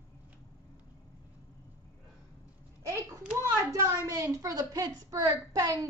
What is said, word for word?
A quad diamond for the Pittsburgh Penguins.